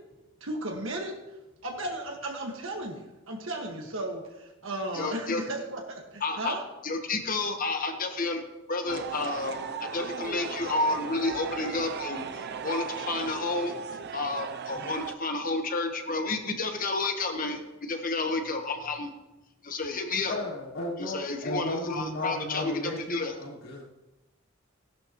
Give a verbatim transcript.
too committed. I better, I'm, I'm telling you. I'm telling you. So, um, yo, yo, I, huh? yo Kiko, I, I definitely, brother, uh, I definitely commend you on really opening up and wanting to find a home, uh, or wanting to find a home church, bro. We, we definitely got to link up, man. We definitely got to link up. I'm, I'm gonna say, hit me up. You say, if you want to uh, private chat, we can definitely do that.